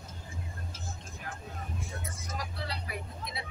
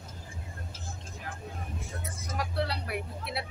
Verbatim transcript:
Sumakto lang ba?